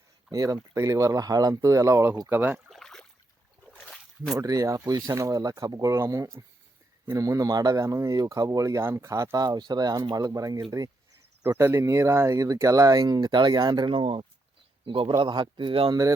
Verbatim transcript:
ನೀರಂತೂ ತೆಗಿಲಿಕ್ಕೆ ಬರಲ್ಲ, ಹಾಳಂತೂ ಎಲ್ಲ ಒಳಗೆ ಹೋಗ್ತದ ನೋಡ್ರಿ. ಆ ಪೊಸಿಷನ್ ಅವೆಲ್ಲ ಕಬ್ಬುಗಳು ನಮ್ಮ ಇನ್ನು ಮುಂದೆ ಮಾಡೋದೇನು ಇವು ಕಬ್ಬುಗಳಿಗೆ ಏನು ಖಾತ ಔಷಧ ಏನು ಮಾಡ್ಲಿಕ್ಕೆ ಬರಂಗಿಲ್ಲ ರೀ. ಟೋಟಲಿ ನೀರು ಇದಕ್ಕೆಲ್ಲ ಹಿಂಗೆ ತೆಳಗೆ ಏನ್ರಿ ನಾವು ಗೊಬ್ಬರ ಅದು ಹಾಕ್ತಿದ್ದೇವೆ ಅಂದರೆ